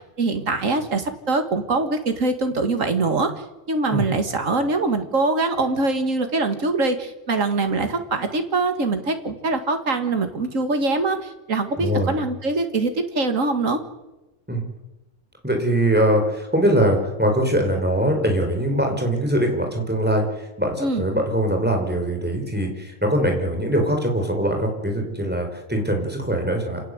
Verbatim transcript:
Thì hiện tại á là sắp tới cũng có một cái kỳ thi tương tự như vậy nữa, nhưng mà mình Ừm. lại sợ nếu mà mình cố gắng ôn thi như là cái lần trước đi, mà lần này mình lại thất bại tiếp á, thì mình thấy cũng khá là khó khăn nên mình cũng chưa có dám á, là hổng có biết Đúng là có rồi. đăng ký cái kỳ thi tiếp theo nữa hông nữa. Ừm. Vậy thì, ờ, không biết là ngoài câu chuyện là nó ảnh hưởng đến những bạn trong những cái dự định của bạn trong tương lai, bạn sắp Ừm. tới bạn không dám làm điều gì đấy thì nó còn ảnh hưởng những điều khác trong cuộc sống của bạn không? Ví dụ như là tinh thần và sức khỏe nữa chẳng hạn.